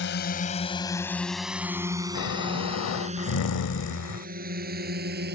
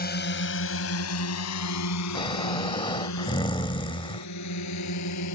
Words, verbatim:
(no speech)